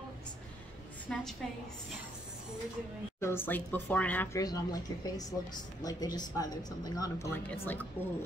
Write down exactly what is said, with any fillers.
Snatch face. Yes. That's what we're doing. Those like before and afters, and I'm like, your face looks like they just slathered something on it, but like it's like, oh,